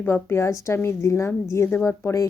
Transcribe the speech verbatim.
বা পেঁয়াজটা আমি দিলাম, দিয়ে দেওয়ার পরে